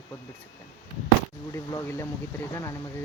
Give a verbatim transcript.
ಬಿಡಿಸುತ್ತೇನೆ. Video blog ಇಲ್ಲೇ ಮುಗಿತ್ರಿ. ಈಗ ನಾನು ನಿಮಗೆ